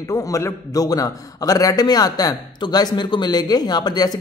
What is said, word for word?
Into मतलब दोगुना। अगर रेड में आता है तो गाइस मेरे को मिलेंगे यहाँ पर जैसे